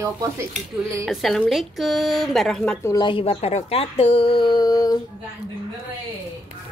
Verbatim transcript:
Assalamualaikum warahmatullahi wabarakatuh.